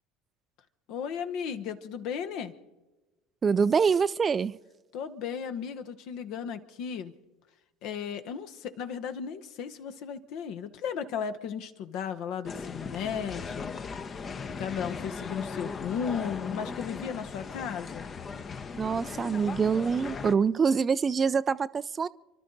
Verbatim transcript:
Oi, amiga, tudo bem, né? Tudo bem, e você? Tô bem, amiga, tô te ligando aqui. É, eu não sei, na verdade, eu nem sei se você vai ter ainda. Tu lembra aquela época que a gente estudava lá do ensino médio? Cada um foi seguindo o seu rumo, mas que eu vivia na sua casa? Nossa, amiga, eu lembro. Inclusive, esses dias eu tava até sonhando.